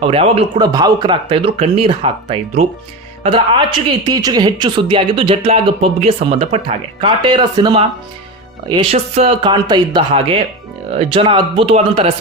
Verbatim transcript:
ಅವ್ರು ಯಾವಾಗಲೂ ಕೂಡ ಭಾವುಕರಾಗ್ತಾ ಇದ್ರು, ಕಣ್ಣೀರು ಹಾಕ್ತಾ ಇದ್ರು. ಅದರ ಆಚೆಗೆ ಇತ್ತೀಚೆಗೆ ಹೆಚ್ಚು ಸುದ್ದಿಯಾಗಿದ್ದು ಜೆಟ್ಲ್ಯಾಗ್ ಪಬ್ಗೆ ಸಂಬಂಧಪಟ್ಟ ಹಾಗೆ. ಕಾಟೇರ ಸಿನಿಮಾ ಯಶಸ್ಸು ಕಾಣ್ತಾ ಇದ್ದ ಹಾಗೆ ಜನ ಅದ್ಭುತವಾದಂಥ